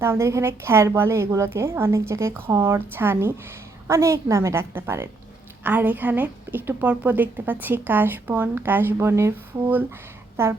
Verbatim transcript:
তো আমাদের এখানে খ্যার বলে এগুলোকে, অনেক জায়গায় খড়, ছানি অনেক নামে ডাকতে পারেন। আর এখানে একটু পরপর দেখতে পাচ্ছি কাশবন, কাশবনের ফুল, তার